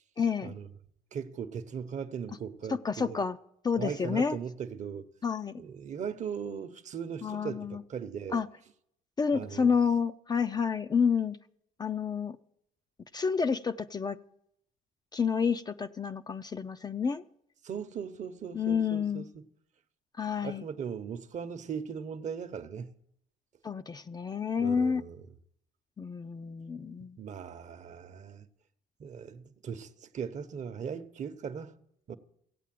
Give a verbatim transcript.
ええ。あの、結構鉄のカーテンの向こう側そっかそっってか。そうで怖いすよね。かなと思ったけど、はい。意外と普通の人たちばっあかりあ。あ、で、うん、そあののはいはい、うん。あの、住んでる人たちは気のいい人たちなのかもしれませんね。そうそうそうそううそうそうそうん。そう。あくはい。までもモスクワの政治の問題だからね。そうですうね。ん。うーん。まあ、え、年月が経つのは早いっていうかな。